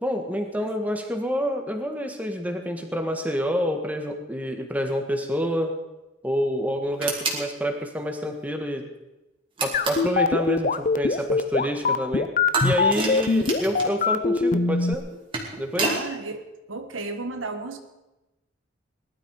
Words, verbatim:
Bom, então eu acho que eu vou, eu vou ver isso aí de de repente ir pra Maceió ou pra João, ir, ir pra João Pessoa ou, ou algum lugar assim com mais praia pra ficar mais tranquilo e a- aproveitar mesmo, tipo, conhecer a parte turística também. E aí eu, eu falo contigo, pode ser? Depois? Ah, eu- ok, eu vou mandar algumas